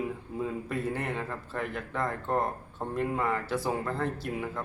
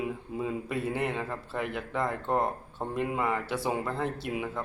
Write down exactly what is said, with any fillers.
หมื่นปีแน่นะครับใครอยากได้ก็คอมเมนต์มาจะส่งไปให้กินนะครับ